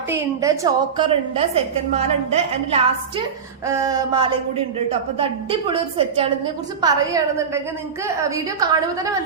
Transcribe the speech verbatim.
ഉണ്ട്, ചോക്കർ ഉണ്ട്, സെക്കൻഡ് മാല ഉണ്ട്, ആൻഡ് ലാസ്റ്റ് മാലയും കൂടി ഉണ്ട് കേട്ടോ. അപ്പൊ ഇത് അടിപൊളി ഒരു സെറ്റാണ്. ഇതിനെ കുറിച്ച് പറയുകയാണെന്നുണ്ടെങ്കിൽ നിങ്ങൾക്ക് വീഡിയോ കാണുമ്പോൾ തന്നെ